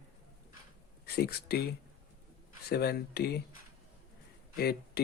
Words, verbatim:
sixty, seventy, eighty